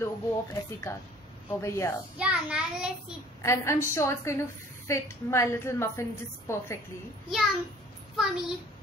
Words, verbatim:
logo of Essica over here. Yeah, now let's see. And I'm sure it's going to fit my little muffin just perfectly. Yum, for me.